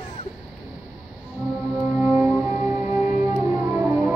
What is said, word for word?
(no speech)